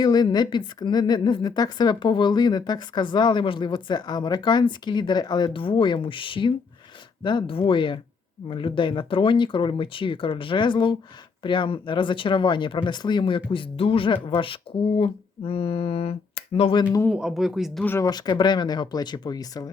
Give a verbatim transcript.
не, підск... не, не, не, не так себе повели, не так сказали, можливо, це американські лідери, але двоє мужчин, да, двоє людей на троні, король мечів і король жезлов, прям розочарування, принесли йому якусь дуже важку м- новину або якусь дуже важке бремя на його плечі повісили.